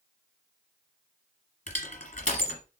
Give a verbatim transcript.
(no speech)